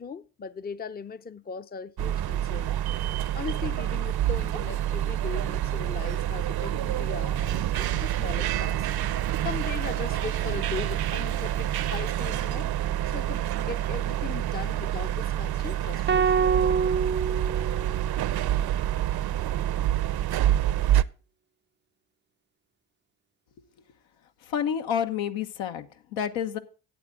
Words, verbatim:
True, but the data limits and costs are a huge concern. Honestly, treating with the internet every day makes you realize how dependent we are on the smallest tasks. Some days I just wish for a day with unlimited high-speed internet so I could get everything done without this constant frustration. Funny or maybe sad. That is the